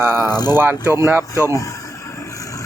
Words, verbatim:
เมื่อวานจมนะครับจม